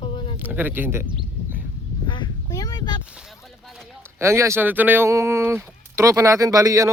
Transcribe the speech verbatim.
Baba natin. Nakarit ka, hindi. Ah, kuya may bab. Ayan guys, so ito na yung tropa natin. Bali, ano,